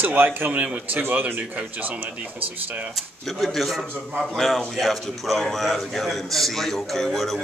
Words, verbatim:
What's it like coming in with two other new coaches on that defensive staff? A little bit different. Now we have to put our minds together and see, okay, what are we